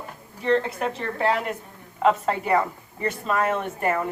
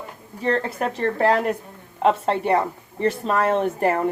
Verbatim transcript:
Your, except your band is upside down. Your smile is down.